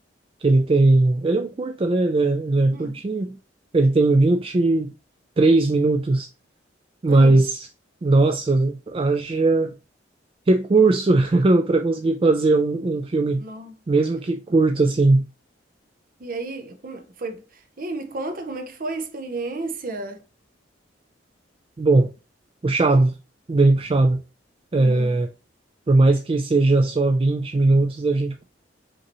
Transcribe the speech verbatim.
que ele tem. Ele é um curta, né? Ele é, ele é Hum, curtinho. Ele tem vinte e três minutos, uhum. mas, nossa, haja recurso para conseguir fazer um, um filme, Não. mesmo que curto, assim. E aí, como foi? E aí, me conta como é que foi a experiência? Bom, puxado, bem puxado. Hum, É, por mais que seja só vinte minutos, a gente